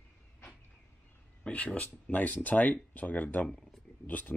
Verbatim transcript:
Make sure it's nice and tight. So I got to dump just